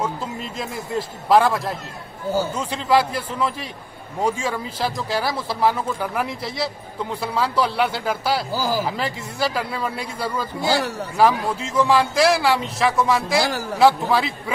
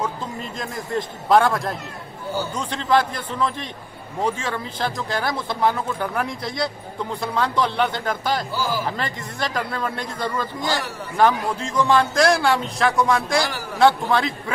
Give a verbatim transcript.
और तुम मीडिया ने इस देश की बारह बजाई है। और दूसरी बात ये सुनो जी, मोदी और अमित शाह जो कह रहे हैं मुसलमानों को डरना नहीं चाहिए, तो मुसलमान तो अल्लाह से डरता है, हमें किसी से डरने वरने की जरूरत नहीं है। ना मोदी को मानते हैं, ना अमित शाह को मानते हैं, ना तुम्हारी